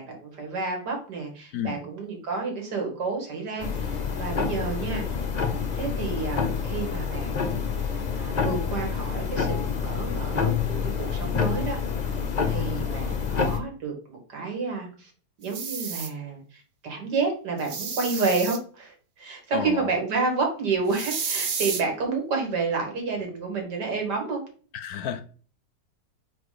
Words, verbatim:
bạn cũng phải va vấp nè, bạn Ừm. cũng như có những cái sự cố xảy ra. Và bây giờ nha, thế thì, à, khi mà bạn, à, vượt qua khỏi cái sự bỡ ngỡ của cái cuộc sống mới đó, thì bạn có được một cái, a, giống như là, cảm giác là bạn muốn quay về hông? Sau khi mà Ồ. bạn va vấp nhiều quá thì bạn có muốn quay về lại cái gia đình của mình cho nó êm ấm hông?